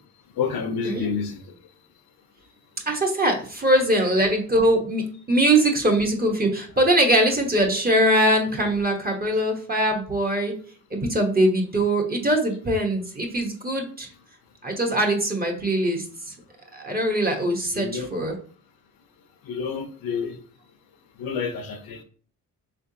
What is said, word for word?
What kind of music do you listen to? As I said, Frozen, Let It Go, mu- musics from musical film. But then again, I listen to Ed Sheeran, Camila Cabello, Fireboy, a bit of David Doe. It just depends. If it's good, I just add it to my playlists. I don't really like oh You search don't for. you don't play you don't like Ashake?